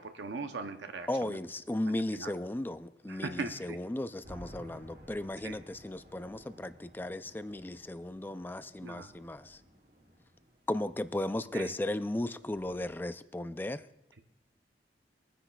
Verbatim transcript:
porque uno usualmente Oh, reacciona en s- un antes de algo. milisegundo, Sí, milisegundos estamos hablando, pero sí, imagínate si nos ponemos a practicar ese milisegundo más y más y ajá, más, como que podemos sí, crecer el músculo de responder sí,